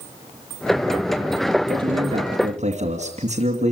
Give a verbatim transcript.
Playfellows considerably